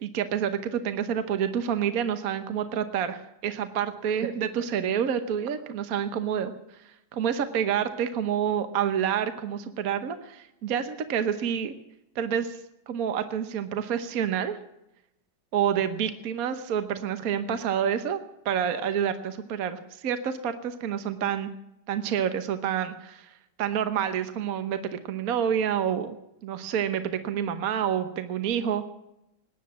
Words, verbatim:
y que a pesar de que tú tengas el apoyo de tu familia, no saben cómo tratar esa parte de tu cerebro, de tu vida, que no saben cómo, cómo desapegarte, cómo hablar, cómo superarlo. Ya siento que es así, tal vez como atención profesional o de víctimas o de personas que hayan pasado eso para ayudarte a superar ciertas partes que no son tan, tan chéveres o tan, tan normales como me peleé con mi novia o no sé, me peleé con mi mamá o tengo un hijo.